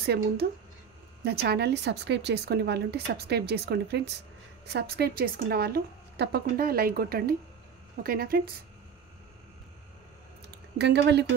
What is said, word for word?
చూసే ముందు నా ఛానల్ని సబ్స్క్రైబ్ చేసుకునే వాళ్ళు ఉంటే సబ్స్క్రైబ్ చేసుకోండి ఫ్రెండ్స్. సబ్స్క్రైబ్ చేసుకున్న వాళ్ళు తప్పకుండా లైక్ కొట్టండి. ఓకేనా ఫ్రెండ్స్. గంగవల్లి